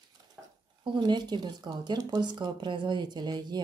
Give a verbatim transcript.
Полумягкий бюстгальтер польского производителя Е